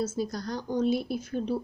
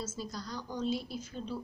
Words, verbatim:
उसने कहा only if you do